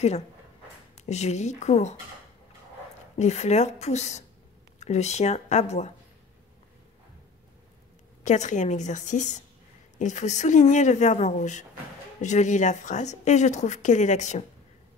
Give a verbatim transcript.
Pull. Julie court. Les fleurs poussent. Le chien aboie. Quatrième exercice. Il faut souligner le verbe en rouge. Je lis la phrase et je trouve quelle est l'action.